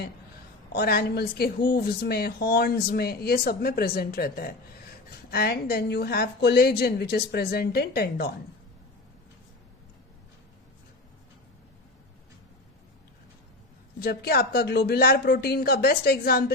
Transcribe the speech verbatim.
और एनिमल्स के हूव्स में, हॉर्न्स में, ये सब में प्रेजेंट रहता है. And then you have collagen which is present in tendon. जबकि आपका ग्लोब्युलर प्रोटीन का बेस्ट एग्जाम्पल